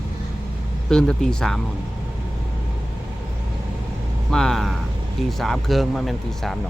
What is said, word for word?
ตื่นแต่ตีสามคนมาตีสามเครื่องมาแม่นตีสามหรอก